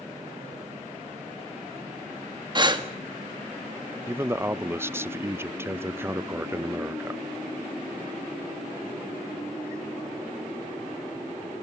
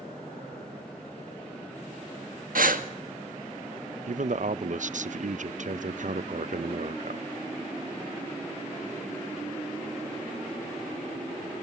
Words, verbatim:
Even the obelisks of Egypt have their counterpart in America.